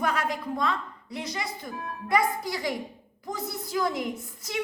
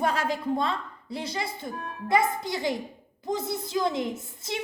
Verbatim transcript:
Voir avec moi les gestes d'aspirer, positionner, stimuler.